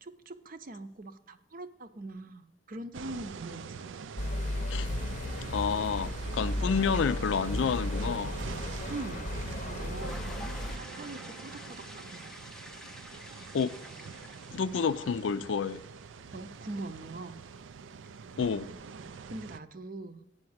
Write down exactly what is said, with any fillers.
촉촉하지 않고 막 다 불었다거나 그런 짜장면이 아니었어요. 아, 약간 똠면을 별로 안 좋아하는구나. 음. 오, 꾸덕꾸덕한 걸 좋아해. 어, 궁금하네요. 오. 근데 나도